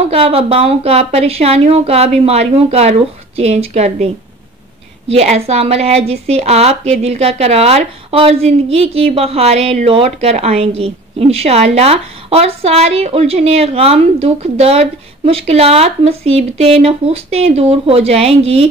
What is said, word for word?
का, वबाओं का, परेशानियों का, बीमारियों का रुख चेंज कर दें। ये ऐसा अमल है जिससे आपके दिल का करार और ज़िंदगी की बहारें लौट कर आएंगी इंशाअल्लाह। और सारी उलझने, गम, दुख, दर्द, मुश्किलात, मुसीबतें, नहुस्तें दूर हो जाएंगी।